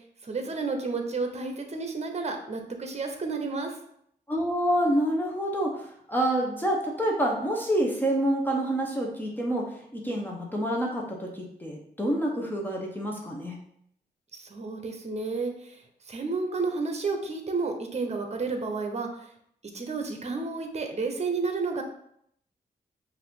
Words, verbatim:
それぞれの気持ちを大切にしながら納得しやすくなります。ああ、なるほど。あーじゃあ、例えば、もし専門家の話を聞いても、意見がまとまらなかった時って、どんな工夫ができますかね？そうですね。専門家の話を聞いても意見が分かれる場合は、一度時間を置いて冷静になるのが